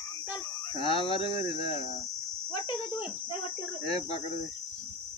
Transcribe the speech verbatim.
चल हां बरोबर आहे ना वाटे का तू चल वाटे ए पकड दे